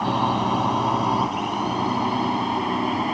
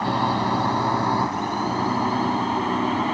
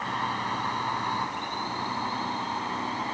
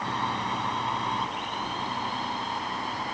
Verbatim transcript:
(no speech)